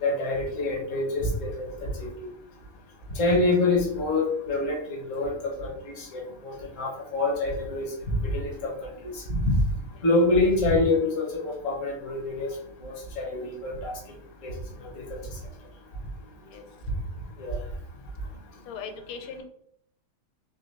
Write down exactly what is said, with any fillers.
that directly endanger their health and safety. Child labor is more prevalent in low-income countries, yet more than half of all child labor is in middle-income countries. Globally, child labor is also more common in rural areas with most child labor tasking places in agriculture sector. Yes. Yeah. So education